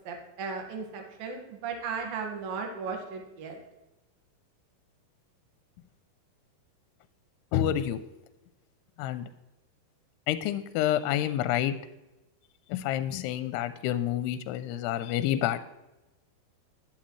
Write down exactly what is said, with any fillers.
Sep- uh, Inception, but I have not watched it yet. Who are you? And I think uh, I am right if I am saying that your movie choices are very bad.